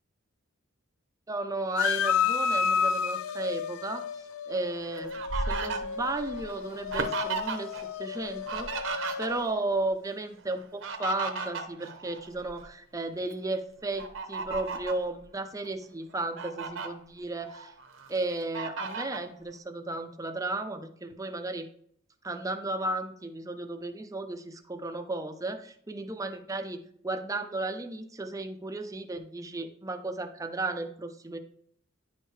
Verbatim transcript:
No, no, hai ragione, mi capitò a quell'epoca. Eh, se non sbaglio dovrebbe essere millesettecento, però ovviamente è un po' fantasy perché ci sono eh, degli effetti proprio, la serie sì, fantasy si può dire. E a me ha interessato tanto la trama perché poi magari andando avanti episodio dopo episodio si scoprono cose, quindi tu magari guardandola all'inizio sei incuriosita e dici ma cosa accadrà nel prossimo